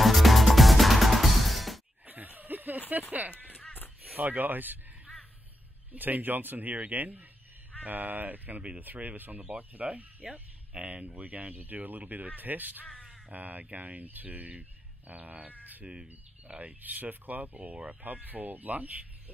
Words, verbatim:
Hi guys, Team Johnson here again. Uh, it's going to be the three of us on the bike today. Yep. And we're going to do a little bit of a test. Uh, going to uh, to a surf club or a pub for lunch.